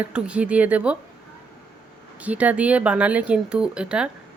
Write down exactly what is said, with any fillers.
একটু ঘি দিয়ে দেব। ঘিটা দিয়ে বানালে কিন্তু এটা